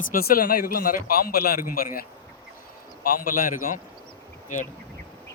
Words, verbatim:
Special என்ன இதுக்குள்ள நிறைய பாம்பெல்லாம் இருக்கும் பாருங்க, பாம்பெல்லாம் இருக்கும்.